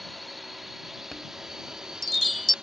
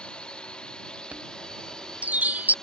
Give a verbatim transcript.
(no speech)